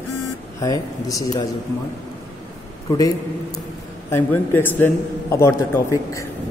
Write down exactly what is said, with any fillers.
Hi, this is Rajiv Kumar. Today I am going to explain about the topic